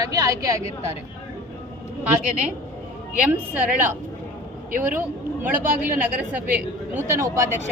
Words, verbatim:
ಆಯ್ಕೆಯಾಗಿರ್ತಾರೆ. ಹಾಗೆಯೇ ಎಂ ಸರಳ ಇವರು ಮುಳಬಾಗಿಲು ನಗರಸಭೆ ನೂತನ ಉಪಾಧ್ಯಕ್ಷ.